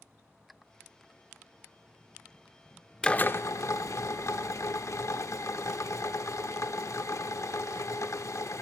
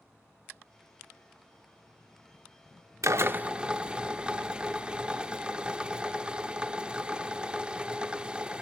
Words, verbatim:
(no speech)